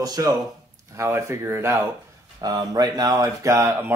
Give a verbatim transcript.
I'll show how I figure it out. Um, right now I've got a